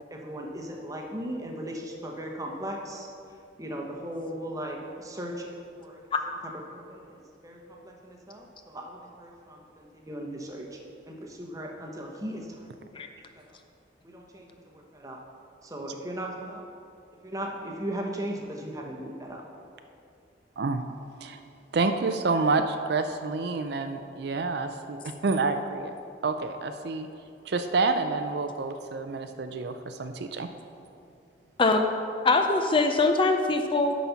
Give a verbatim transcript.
everyone isn't like me, and relationships are very complex. You know, the whole like searching for a type of person is very complex in itself. So I would encourage Trump to continue in his search and pursue her until he is tired. We don't change until we're fed up. So if you're not fed up, if you're not, if you haven't changed, because you haven't been fed up. Oh. Thank you so much, Gresleen. And yeah, I see. I agree. Okay, I see Tristan, and then we'll go to Minister Gio for some teaching. Um, I was gonna say sometimes people